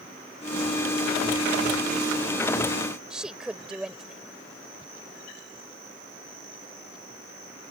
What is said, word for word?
She couldn't do anything.